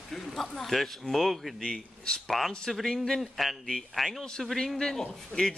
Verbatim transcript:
Dus mogen die Spaanse vrienden en die Engelse vrienden iets